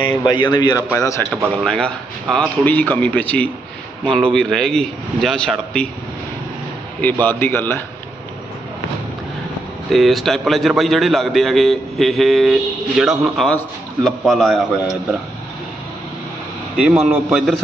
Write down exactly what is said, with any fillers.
ਬਾਈਆਂ ਦੇ ਵੀ ਯਾਰ ਆਪਾਂ ਇਹਦਾ ਸੈੱਟ ਬਦਲਣਾ ਹੈਗਾ। ਆਹ ਥੋੜੀ ਜਿਹੀ ਕਮੀ ਪੇਚੀ ਮੰਨ ਲਓ ਵੀ ਰਹਿ ਗਈ ਜਾਂ ਛੱਡਤੀ, ਇਹ ਬਾਅਦ ਦੀ ਗੱਲ ਹੈ। ਤੇ ਸਟੈਪਲਾਈਜ਼ਰ ਬਾਈ ਜਿਹੜੇ ਲੱਗਦੇ ਹੈਗੇ, ਇਹ ਜਿਹੜਾ ਹੁਣ ਆਹ ਲੱਪਾ ਲਾਇਆ ਹੋਇਆ ਇੱਧਰ, ਇਹ ਮੰਨ ਲਓ ਆਪਾਂ ਇੱਧਰ